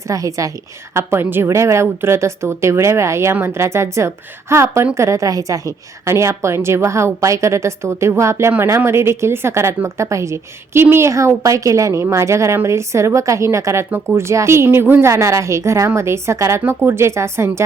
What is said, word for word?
राहायचं आहे। आपण जेवढ्या वेळा उतरत असतो तेवढ्या वेळा या मंत्राचा जप हा आपण करत राहायचा आहे। आणि आपण जेव्हा हा उपाय करत असतो तेव्हा आपल्या मनामध्ये देखील सकारात्मकता पाहिजे की मी हा उपाय केल्याने माझ्या घरामधील सर्व काही नकारात्मक ऊर्जा ती निघून जाणार आहे, घरामध्ये सकारात्मक ऊर्जेचा संचार